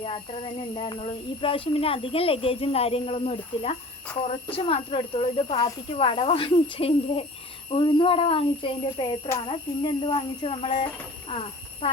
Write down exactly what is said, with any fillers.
യാത്ര തന്നെ ഉണ്ടായിരുന്നുള്ളൂ. ഈ പ്രാവശ്യം പിന്നെ അധികം ലഗേജും കാര്യങ്ങളൊന്നും എടുത്തില്ല, കുറച്ച് മാത്രം എടുത്തോളൂ. ഇത് പാത്തിക്ക് വട വാങ്ങിച്ചതിൻ്റെ ഉഴുന്ന് വട വാങ്ങിച്ചതിൻ്റെ പേപ്പറാണ്. പിന്നെ എന്ത് വാങ്ങിച്ചു നമ്മൾ? ആ